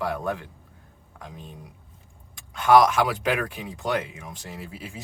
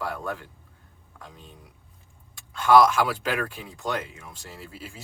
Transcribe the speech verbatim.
by eleven. I mean, how how much better can he play? You know what I'm saying? If if he's